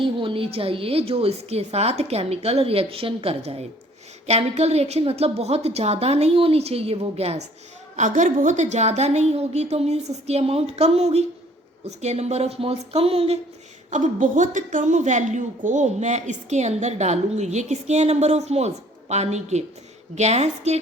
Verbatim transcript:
होनी चाहिए जो इसके साथ केमिकल रिएक्शन कर जाए। केमिकल रिएक्शन मतलब बहुत ज़्यादा नहीं होनी चाहिए वो गैस। अगर बहुत ज़्यादा नहीं होगी तो मीन्स उसकी अमाउंट कम होगी, उसके नंबर ऑफ मोल्स कम होंगे। अब बहुत कम वैल्यू को मैं इसके अंदर डालूंगी, ये किसके हैं नंबर ऑफ मोल्स, पानी के। गैस के